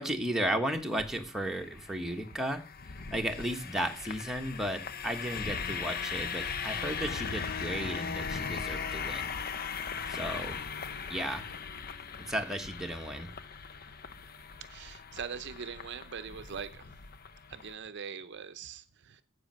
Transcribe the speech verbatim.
Watch it either. I wanted to watch it for for Eureka, like at least that season, but I didn't get to watch it. But I heard that she did great and that she deserved to win. So, yeah, it's sad that she didn't win. Sad that she didn't win, but it was like, at the end of the day, it was